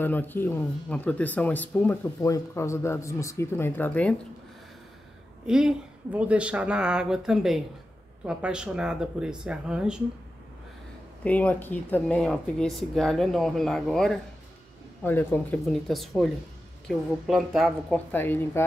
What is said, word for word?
Aqui um, uma proteção, uma espuma que eu ponho por causa da, dos mosquitos não entrar dentro. E vou deixar na água também. Tô apaixonada por esse arranjo. Tenho aqui também, ó, peguei esse galho enorme lá agora. Olha como que é bonita as folhas. Que eu vou plantar, vou cortar ele em vários.